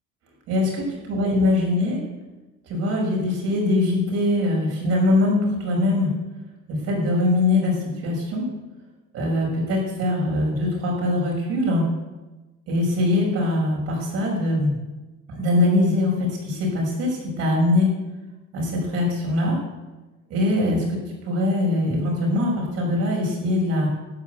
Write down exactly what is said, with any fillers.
Et est-ce que tu pourrais imaginer, tu vois, au lieu d'essayer d'éviter, heu, finalement même pour toi-même, le fait de ruminer la situation, heu, peut-être faire, heu, deux-trois pas de recul et essayer par par ça de d'analyser en fait ce qui s'est passé, ce qui t'a amené à cette réaction-là et est-ce que tu pourrais é éventuellement à partir de là essayer de la